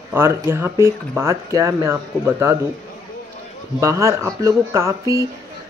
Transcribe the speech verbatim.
और यहाँ पे एक बात क्या है मैं आपको बता दूँ, बाहर आप लोगों को काफ़ी